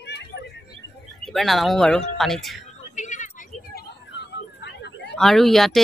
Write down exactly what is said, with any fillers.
এবাৰ নানামো বাৰু পানীত আৰু ইয়াতে